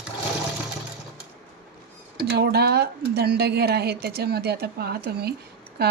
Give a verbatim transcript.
जेवढा दंडघेर आहे त्याच्यामध्ये आता पहा तुम्ही